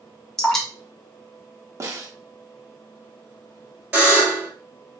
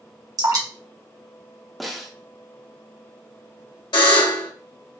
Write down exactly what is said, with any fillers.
(no speech)